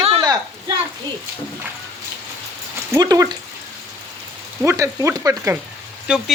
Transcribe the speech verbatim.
तुला उठ उठ उठ उठ पटकन.